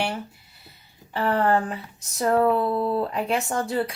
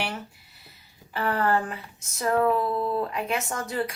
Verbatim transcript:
Um, so I guess I'll do a